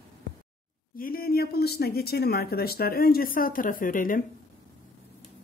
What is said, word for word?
Yeleğin yapılışına geçelim arkadaşlar. Önce sağ tarafı örelim.